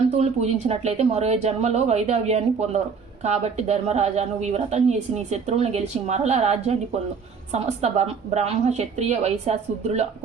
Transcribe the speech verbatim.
జంతువుల్ని పూజించినట్లయితే మరో జన్మలో వైధవ్యాన్ని పొందరు. కాబట్టి ధర్మరాజా, నువ్వు ఈ వ్రతం చేసి నీ శత్రువులను గెలిచి మరలా రాజ్యాన్ని పొందు. సమస్త బ్రాహ్మ క్షత్రియ వైశ్య శూద్రుల